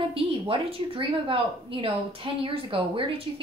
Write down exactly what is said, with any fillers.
be? What did you dream about, you know, ten years ago? Where did you think